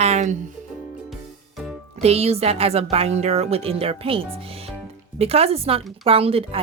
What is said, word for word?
and they use that as a binder within their paints. Because it's not grounded